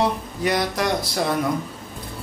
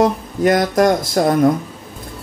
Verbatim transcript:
yata sa ano